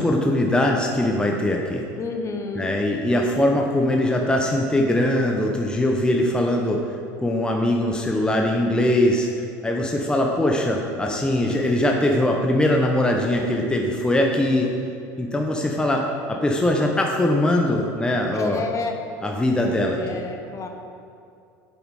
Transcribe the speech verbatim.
oportunidades que ele vai ter aqui. Uhum. Né? E, e a forma como ele já está se integrando. Outro dia eu vi ele falando com um amigo no celular em inglês. Aí você fala, poxa, assim, ele já teve, a primeira namoradinha que ele teve foi aqui. Então você fala, a pessoa já está formando, né, a, a vida dela aqui.